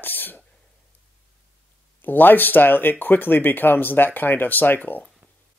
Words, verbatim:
lifestyle, it quickly becomes that kind of cycle.